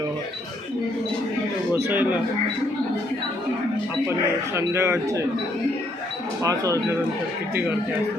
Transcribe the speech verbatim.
बसायला आपण संध्याकाळचे पाच वाजल्यानंतर किती गर्दी असते.